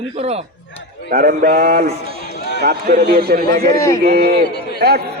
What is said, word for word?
কারণ বল কাট করে দিয়েছেন ব্যাগের দিকে।